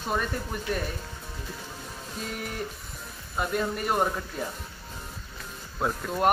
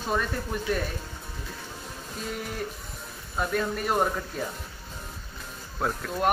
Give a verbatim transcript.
सोने से पूछते हैं कि अभी हमने जो वर्कआउट किया तो